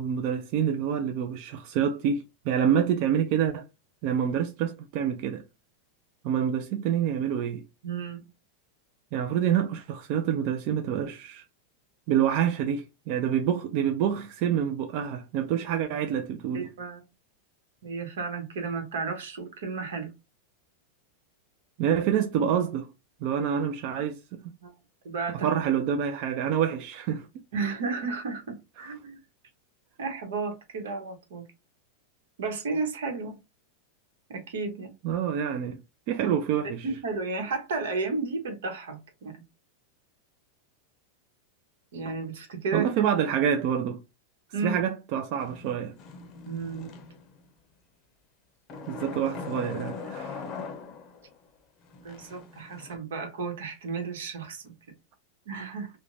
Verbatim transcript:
المدرسين اللي هو اللي بيبقوا بالشخصيات دي، يعني لما انت تعملي كده، لما مدرسة رسم بتعمل كده، اما المدرسين التانيين يعملوا ايه؟ مم. يعني المفروض ينقوا شخصيات المدرسين ما تبقاش بالوحاشة دي، يعني ده بيبخ دي بتبخ سم من بقها، ما بتقولش حاجة عدلة انت بتقول. أيوة، هي فعلا كده ما بتعرفش تقول كلمة حلوة. يعني في ناس تبقى قاصدة، لو انا انا مش عايز تبقى افرح اللي قدام اي حاجة، انا وحش. إحباط كده على طول. بس في ناس حلوة أكيد يعني. اه يعني في حلو وفي أكيد وحش. حلو يعني، حتى الأيام دي بتضحك يعني. يعني بتفتكرها والله في كده. بعض الحاجات برضه، بس في مم. حاجات بتبقى صعبة شوية، مم. بالذات الواحد صغير يعني. بالظبط، حسب بقى قوة احتمال الشخص وكده.